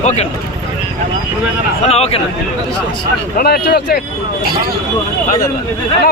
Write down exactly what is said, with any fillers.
okay అన్న ఓకేనా అన్న